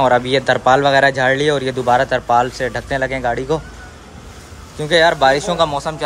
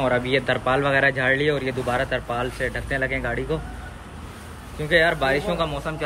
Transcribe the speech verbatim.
और अभी ये तरपाल वगैरह झाड़ लिए और ये दोबारा तरपाल से ढकने लगे गाड़ी को, क्योंकि यार बारिशों का मौसम